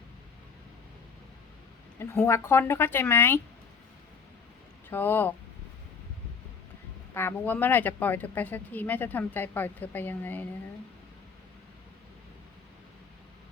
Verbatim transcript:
เป็นหัวคนด้วยเข้าใจไหมโชคป่าบอกว่าเมื่อไหร่จะปล่อยเธอไปสักทีแม่จะทำใจปล่อยเธอไปยังไงนะ